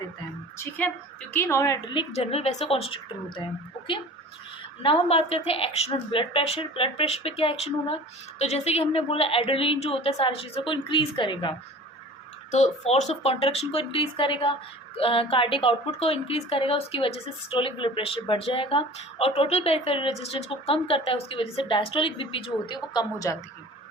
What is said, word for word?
देता है, ठीक है, क्योंकि नॉन एड्रेनलिक जनरल वैसे कॉन्स्ट्रिक्टर होता है। ओके, नाउ हम बात करते हैं action on blood pressure. Blood pressure पे क्या एक्शन होगा, तो जैसे कि हमने बोला एड्रेनलिन जो होता है सारी चीज़ों को इंक्रीज़ करेगा, तो फोर्स ऑफ कॉन्ट्रैक्शन को इंक्रीज़ करेगा, कार्डिक आउटपुट को इंक्रीज़ करेगा, उसकी वजह से सिस्टोलिक ब्लड प्रेशर बढ़ जाएगा, और टोटल पेरिफेरल रेजिस्टेंस को कम करता है, उसकी वजह से डायस्टोलिक बीपी जो होती है वो कम हो जाती है।